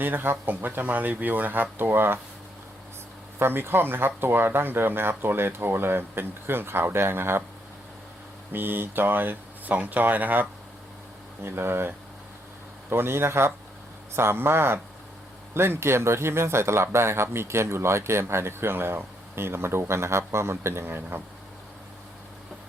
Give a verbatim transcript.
นี่นะครับผมก็จะมารีวิวนะครับตัว Famicom นะครับตัวดั้งเดิมนะครับตัวเรโทรเลยเป็นเครื่องขาวแดงนะครับมีจอยสองจอยนะครับนี่เลยตัวนี้นะครับสามารถเล่นเกมโดยที่ไม่ต้องใส่ตลับได้นะครับมีเกมอยู่ร้อยเกมภายในเครื่องแล้วนี่เรามาดูกันนะครับว่ามันเป็นยังไงนะครับ